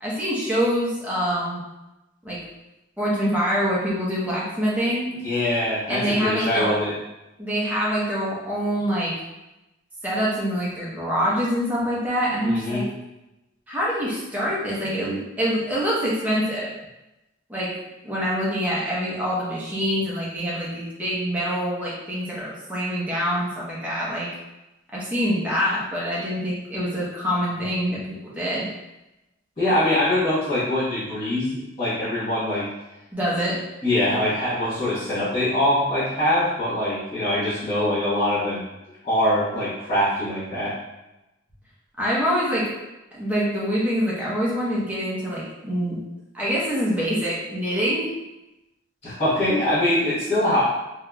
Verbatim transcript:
I've seen shows, um, like Forged in Fire where people do blacksmithing, Yeah, and that's a they have, great like, their side o of it. they have, like, their own, like, setups in, like, their garages and stuff like that, and I'm just like, Mhm. "How do you start this?" Like, it it it looks expensive, like, when I'm looking at every all the machines and, like, they have, like, these big metal, like, things that are slamming down and stuff like that, like, I've seen that, but I didn't think it was a common thing that people did. Yeah, I mean, I don't know to, like, what degrees, like, everyone, like Does it? Yeah, like, ha what sort of setup they all, like, have, but, like, you know, I just know, like, a lot of them are, like, crafty like that. I've always, like like, the weird thing is, like, I've always wanted to get into, like, kn I guess this is basic, knitting? Okay, I mean, it's still a ho